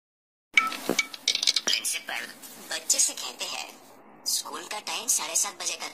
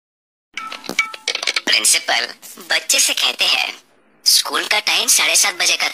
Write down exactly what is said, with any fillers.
principal बच्चे से कहते हैं स्कूल का टाइम साढ़े सात बजे का